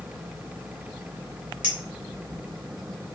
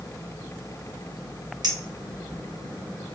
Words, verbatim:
(no speech)